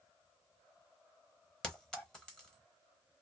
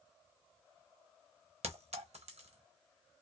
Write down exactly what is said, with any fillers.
(no speech)